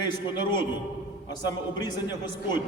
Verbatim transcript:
єврейського народу, а саме обрізання Господнє.